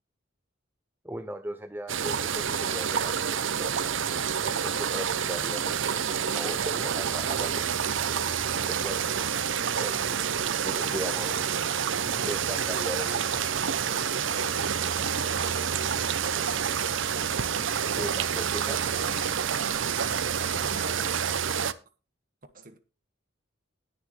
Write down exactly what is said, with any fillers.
Uy, no, yo sería, yo siento que sería lo más necesario. Siento que practicaría muchísimo al, ma- al atletismo de fuerza. Pues, di- digamos, destacaría de eso. Sí, ¿me, me escuchas? Estoy